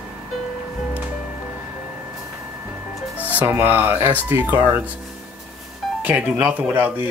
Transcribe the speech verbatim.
Some uh, S D cards. Can't do nothing without these.